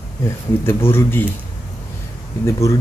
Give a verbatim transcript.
Yeah, with the burudi, with the burudi.